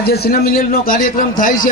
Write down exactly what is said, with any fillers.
જે સિનેમિનલનો કાર્યક્રમ થાય છે